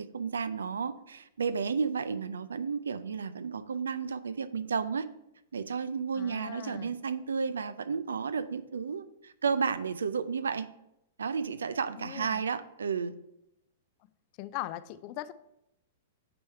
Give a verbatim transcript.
cái không gian nó bé bé như vậy mà nó vẫn, kiểu như là, vẫn có công năng cho cái việc mình trồng ấy, để cho ngôi nhà nó trở nên À. xanh tươi và vẫn có được những thứ cơ bản để sử dụng như vậy. Đó, thì chị sẽ chọn cả Ồ! hai đó. Ừ. Chứng tỏ là chị cũng rất